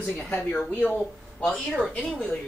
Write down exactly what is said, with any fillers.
using a heavier wheel, well, either any wheel you're